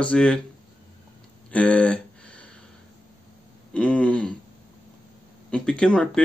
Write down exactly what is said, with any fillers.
fazer é, um, um pequeno arpejo